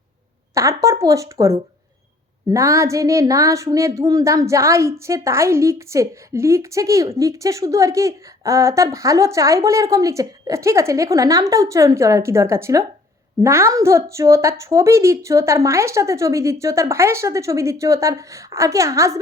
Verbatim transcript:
তারপর পোস্ট করো। না জেনে না শুনে ধুমধাম যা ইচ্ছে তাই লিখছে লিখছে কি লিখছে শুধু আর কি তার ভালো চাই বলে এরকম লিখছে। ঠিক আছে, লেখো না, নামটা উচ্চারণ করার কি দরকার ছিল? নাম ধরছ, তার ছবি দিচ্ছ, তার মায়ের সাথে ছবি দিচ্ছ, তার ভাইয়ের সাথে ছবি দিচ্ছ, তার আর কি হাজব্যান্ড